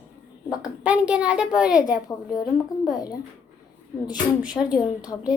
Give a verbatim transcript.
Bakın ben genelde böyle de yapabiliyorum. Bakın böyle. Düşürmüşler diyorum tablet.